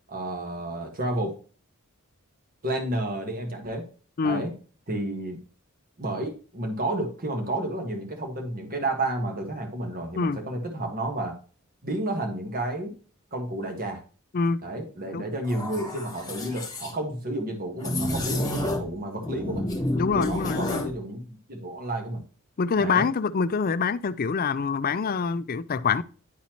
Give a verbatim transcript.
uh, travel planner đi, em chẳng thế. Đấy, ừ. thì bởi mình có được, khi mà mình có được rất là nhiều những cái thông tin, những cái data mà từ khách hàng của mình rồi, thì ừ. mình sẽ có thể tích hợp nó và biến nó thành những cái công cụ đại trà. Ừ. Đấy, để để cho nhiều người khi mà họ tự du lịch, họ không sử dụng dịch vụ của mình, họ không sử dụng dịch vụ mà vật lý của mình. Đúng rồi, đúng rồi. Họ sử dụng những dịch vụ online của mình. Mình có thể bán, mình có thể bán theo kiểu là bán uh, kiểu tài khoản